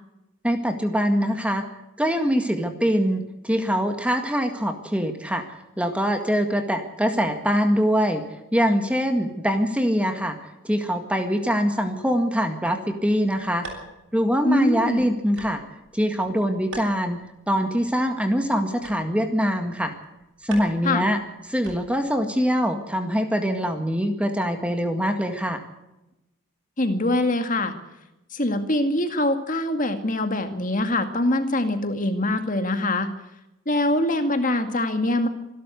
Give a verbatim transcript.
ในปัจจุบันนะคะก็ยังมีศิลปินที่เขาท้าทายขอบเขตค่ะแล้วก็เจอกระแตะกระแสต้านด้วยอย่างเช่นแบงค์ซีอะค่ะที่เขาไปวิจารณ์สังคมผ่านกราฟฟิตี้นะคะหรือว่าอืมายะลินค่ะที่เขาโดนวิจารณ์ตอนที่สร้างอนุสรณ์สถานเวียดนามค่ะสมัยค่ะ เนี้ยสื่อแล้วก็โซเชียลทำให้ประเด็นเหล่านี้กระจายไปเร็วมากเลยค่ะ เห็นด้วยเลยค่ะศิลปินที่เขากล้าแหวกแนวแบบนี้อะค่ะต้องมั่นใจในตัวเองมากเลยนะคะแล้วแรงบันดาลใจเนี่ย